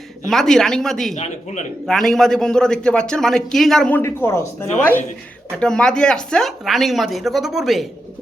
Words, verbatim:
মাদি রানিং মাদি রানিং মাদি বন্ধুরা দেখতে পাচ্ছেন, মানে কিং আর মন্টি ক্রস, তাই না ভাই? একটা মাদি আসছে রানিং মাদি, এটা কত পড়বে?